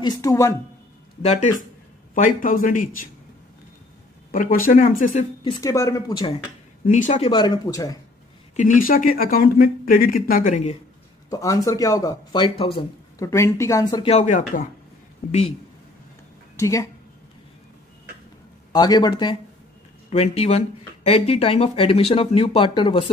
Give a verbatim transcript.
is to one, that is five thousand each. पर question है हमसे सिर्फ किसके बारे में पूछा है, निशा के बारे में पूछा है कि निशा के अकाउंट में क्रेडिट कितना करेंगे, तो आंसर क्या होगा फाइव थाउजेंड, तो ट्वेंटी का आंसर क्या हो गया आपका बी। ठीक है, आगे बढ़ते हैं। Twenty one, at the time of admission of new partner